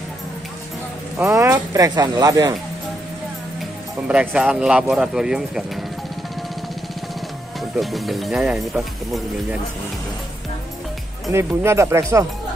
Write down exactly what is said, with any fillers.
Oh, pemeriksaan lab ya. Pemeriksaan laboratorium karena untuk bumbilnya ya, ini pas ketemu bumbilnya di sini juga. Ini ibunya ada periksa.